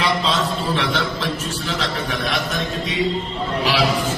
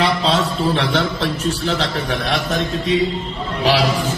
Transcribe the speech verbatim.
पाच दोन हजार पंचवीस ला दाखल झाला. आज तारीख किती? आठ.